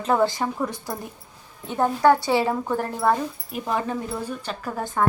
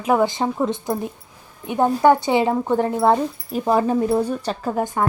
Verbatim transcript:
ఇట్లా వర్షం కురుస్తుంది. ఇదంతా చేయడం కుదరని వారు ఈ పౌర్ణమి రోజు చక్కగా స్నానం